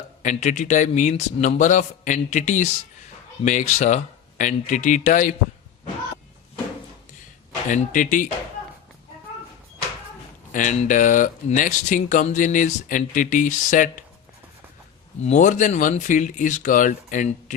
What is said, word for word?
entity type means number of entities makes a entity type. Entity. And uh, next thing comes in is entity set. More than one field is called entity